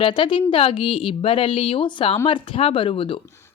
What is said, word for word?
ವ್ರತದಿಂದಾಗಿ ಇಬ್ಬರಲ್ಲಿಯೂ ಸಾಮರ್ಥ್ಯ ಬರುವುದು.